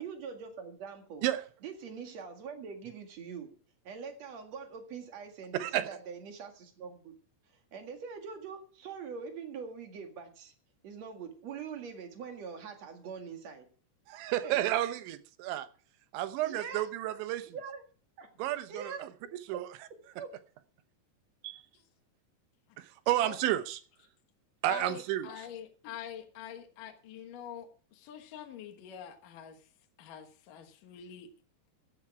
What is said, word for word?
You, Jojo, for example, yeah. these initials, when they give it to you, and later on God opens eyes and they see that the initials is not good. And they say, Jojo, sorry, even though we gave, but it's not good. Will you leave it when your heart has gone inside? I'll leave it. Uh, as long as yeah. there will be revelation. Yeah. God is going to, yeah. I'm pretty sure. Oh, I'm serious. I, I'm serious. I, I, I, I, you know, social media has, has, has really